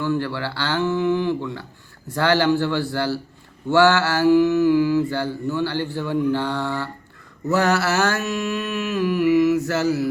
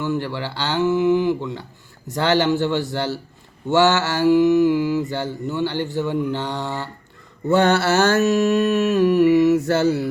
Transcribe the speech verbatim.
নুন জবর আং গুন্না জাল লাম জবর জাল ওয়া আং জাল নুন আলিফ জবর না ওয়া আং জাল